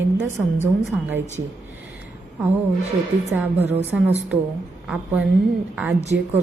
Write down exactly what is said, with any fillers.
एकदा समजावून सांगायची, अहो शेतीचा भरोसा नसतो, आपण आज जे